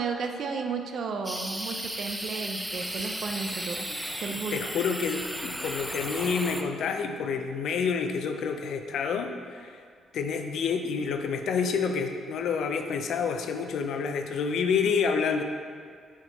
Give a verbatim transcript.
educación y mucho, mucho temple que se los pone en su lugar. Te juro que por lo que a mí me contás y por el medio en el que yo creo que has estado, tenés diez, y lo que me estás diciendo que no lo habías pensado, hacía mucho que no hablas de esto, yo viviría hablando